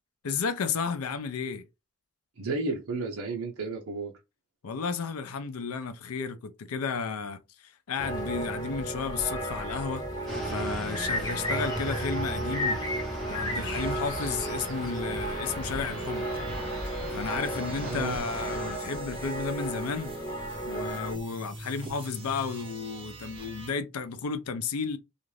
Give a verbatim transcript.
ازيك يا صاحبي؟ عامل ايه؟ زي الفل يا زعيم، انت ايه الاخبار؟ والله يا صاحبي الحمد لله انا بخير. كنت كده قاعد ب- قاعدين من شويه بالصدفه على القهوه، فاشتغل كده فيلم قديم لعبد الحليم حافظ اسمه ال- اسمه شارع الحب. فانا عارف ان انت اه. بتحب الفيلم ده من زمان، و- وعبد الحليم حافظ بقى، وتم- وبدايه دخوله التمثيل.